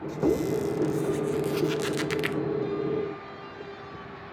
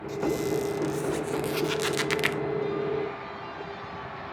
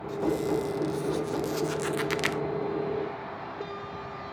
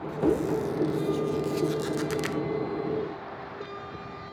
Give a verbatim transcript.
(no speech)